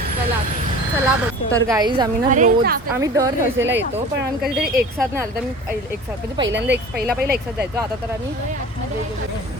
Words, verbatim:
चला चला बस. तर गाईज आम्ही ना रोज आम्ही दर थर्सडेला येतो, पण आम्ही कधीतरी एक साथ नाही आलं तर मी एक साथ म्हणजे पहिल्यांदा एक पहिला पहिला एक साथ जायचो. आता तर आम्ही